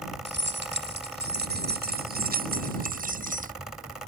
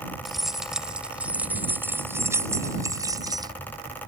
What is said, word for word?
(no speech)